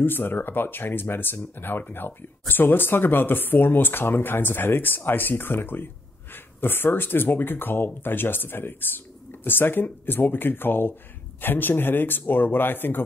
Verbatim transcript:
newsletter about Chinese medicine and how it can help you. So let's talk about the four most common kinds of headaches I see clinically. The first is what we could call digestive headaches. The second is what we could call tension headaches, or what I think of